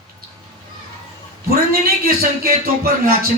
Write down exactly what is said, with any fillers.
पुरंजनी के संकेतों पर नाचने